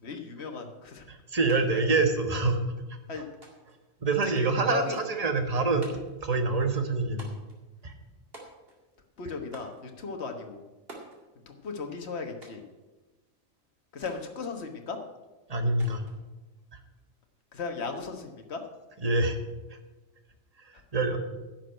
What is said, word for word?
왜 유명한 그 사람? 지금 열네 개 했어 나. 아니 근데 사실 이거 하나 찾으면 바로 거의 나올 수준이긴 해. 독보적이다. 유튜버도 아니고 독보적이셔야겠지. 그 사람은 축구 선수입니까? 아닙니다. 그 사람 야구 선수입니까? 예. 열